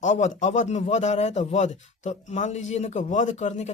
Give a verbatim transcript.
अवध, अवध में वध आ रहा है तो वध, तो मान लीजिए ना कि वध करने का